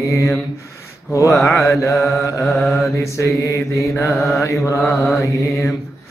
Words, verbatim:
وعلى آل سيدنا إبراهيم